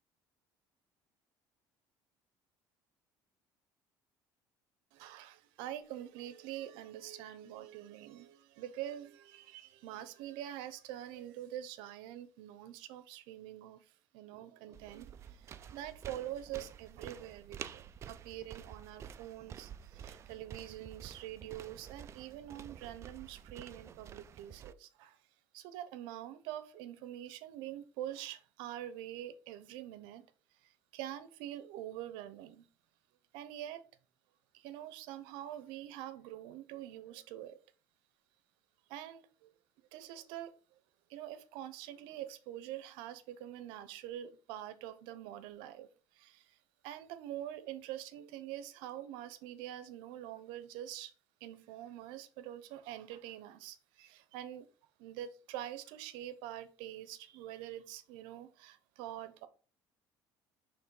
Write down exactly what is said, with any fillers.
I completely understand what you mean because mass media has turned into this giant non-stop streaming of you know content that follows us everywhere we go, appearing on our phones, televisions, radios, and even on random screen in public places. So the amount of information being pushed our way every minute can feel overwhelming. And yet, you know, somehow we have grown too used to it. And this is the, you know, if constantly exposure has become a natural part of the modern life. And the more interesting thing is how mass media is no longer just inform us but also entertain us. And that tries to shape our taste, whether it's, you know, thought